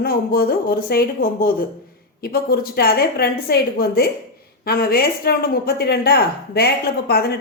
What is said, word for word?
இன்னும் ஒம்பது, ஒரு சைடுக்கு ஒம்பது. இப்போ குறிச்சிட்டு அதே ஃப்ரண்ட் சைடுக்கு வந்து நம்ம வேஸ்ட் ரவுண்டு முப்பத்தி ரெண்டா, பேக்கில் இப்போ பதினெட்டு